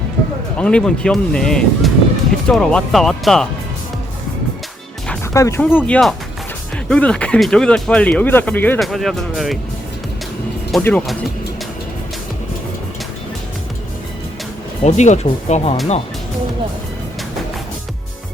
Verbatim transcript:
왕리본 귀엽네. 개쩔어. 왔다 왔다. 야, 닭갈비 천국이야. 여기도 닭갈비, 저기도 닭갈비, 여기도 닭갈비, 여기도 닭갈비. 어디로 가지? 어디가 좋을까, 하나?